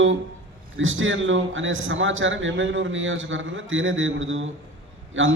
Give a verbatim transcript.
క్రిస్టియన్లు అనే సమాచారం ఎమ్మిగనూరు నియోజకవర్గంలో తేనే దేగుడుదు.